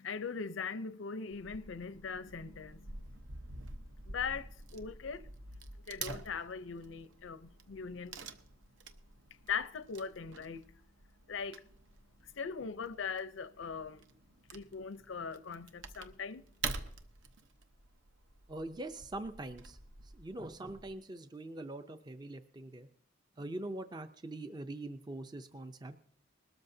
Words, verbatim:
I do resign before he even finished the sentence. But school kid, they don't have a uni um union. That's the poor thing, right? Like, still homework does um, ephones co- concept sometime. Uh, yes, sometimes. You know, sometimes is doing a lot of heavy lifting there. Uh, you know what actually uh, reinforces concept?